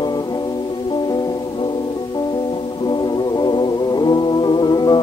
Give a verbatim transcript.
(no speech)